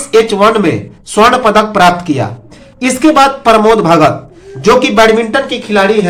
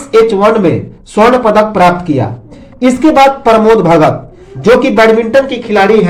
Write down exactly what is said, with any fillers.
H one में स्वर्ण पदक प्राप्त किया। इसके बाद प्रमोद भगत जो कि बैडमिंटन की खिलाड़ी हैं।